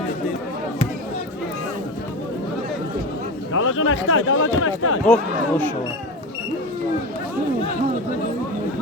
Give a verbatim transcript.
Dalacan Əxtay, Dalacan Əxtay. Oh, maşallah.